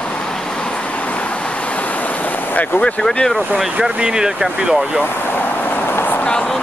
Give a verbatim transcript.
Ecco, questi qua dietro sono i giardini del Campidoglio. Stavo